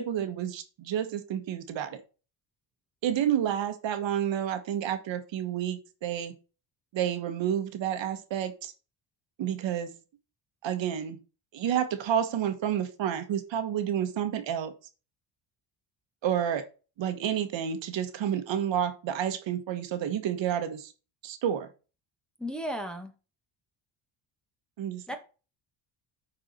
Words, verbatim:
neighborhood was just as confused about it. It didn't last that long though. I think after a few weeks they they removed that aspect because again, you have to call someone from the front who's probably doing something else or like anything to just come and unlock the ice cream for you so that you can get out of the s- store. Yeah. I'm just That